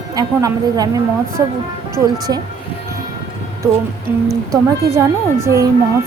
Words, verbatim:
এখন আমাদের গ্রামে মহোৎসব চলছে। তো তোমরা কি জানো যে এই মহোৎসব